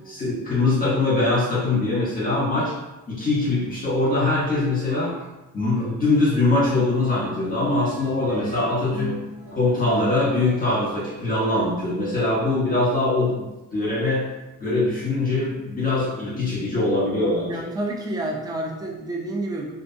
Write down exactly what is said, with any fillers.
Se- Kırmızı takım ve beyaz takım diye mesela maç iki iki bitmişti. Orada herkes mesela m- dümdüz bir maç olduğunu zannediyordu ama aslında orada mesela Atatürk komutanlara büyük taarruzdaki planını anlatıyordu. Mesela bu biraz daha o döneme göre düşününce biraz ilgi çekici olabiliyor bence. Ya tabii ki, yani tarihte dediğin gibi